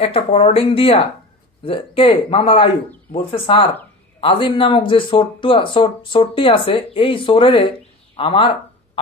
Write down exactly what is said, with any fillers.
একটা ফরওয়ার্ডিং দিয়া যে কে মামলার আয়ু বলছে স্যার আজিম নামক যে চোরটি আছে এই চোরের আমার